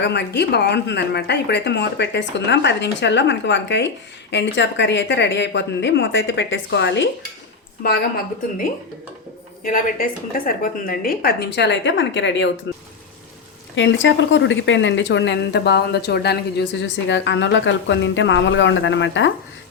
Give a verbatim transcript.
బాగా మగ్గి బాగుంటుంది అనమాట. ఇప్పుడైతే మూత పెట్టేసుకుందాం. పది నిమిషాల్లో మనకి వంకాయ ఎండు చేప కర్రీ అయితే రెడీ అయిపోతుంది. మూత అయితే పెట్టేసుకోవాలి, బాగా మగ్గుతుంది. ఇలా పెట్టేసుకుంటే సరిపోతుందండి. పది నిమిషాలు అయితే మనకి రెడీ అవుతుంది. ఎండు చేపల కూర ఉడికిపోయిందండి. చూడండి ఎంత బాగుందో, చూడడానికి జ్యూసీ జ్యూసీగా. అన్నంలో కలుపుకొని తింటే మామూలుగా ఉండదు అనమాట.